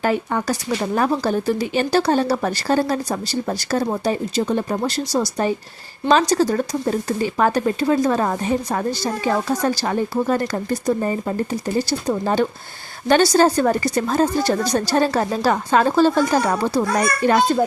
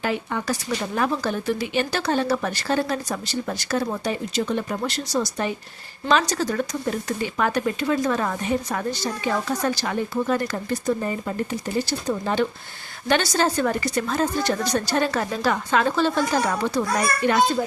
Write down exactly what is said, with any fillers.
ఆకస్మిక ధనలాభం కలుగుతుంది. ఎంతో కాలంగా పరిష్కారం కాని సమస్యలు పరిష్కారం అవుతాయి. ఉద్యోగుల ప్రమోషన్స్ వస్తాయి. మానసిక దృఢత్వం పెరుగుతుంది. పాత పెట్టుబడుల ద్వారా ఆదాయం సాధించడానికి అవకాశాలు చాలా ఎక్కువగానే కనిపిస్తున్నాయని పండితులు తెలియజేస్తూ ఉన్నారు. ధనుసు రాశి వారికి సింహరాశిలో చంద్ర సంచారం కారణంగా సానుకూల ఫలితాలు రాబోతూ ఉన్నాయి. ఈ రాశి